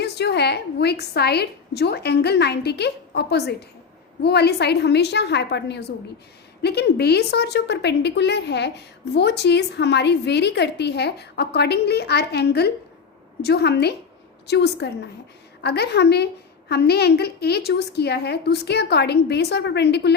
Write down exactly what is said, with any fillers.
जो है वो एक साइड जो एंगल नाइन्टी के ऑपोजिट है, वो वाली साइड हमेशा हाइपोटेन्यूज होगी। लेकिन बेस और जो परपेंडिकुलर है वो चीज़ हमारी वेरी करती है अकॉर्डिंगली आर एंगल जो हमने चूज़ करना है। अगर हमें हमने एंगल ए चूज़ किया है तो उसके अकॉर्डिंग बेस और परपेंडिकुलर